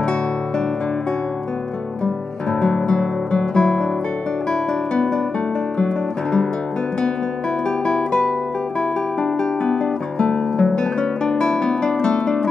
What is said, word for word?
(no speech)